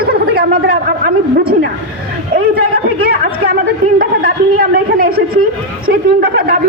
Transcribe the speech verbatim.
আমাদের আমি বুঝি না। এই জায়গা থেকে আজকে আমাদের তিন দফা দাবি নিয়ে আমরা এখানে এসেছি। সেই তিন দফা দাবি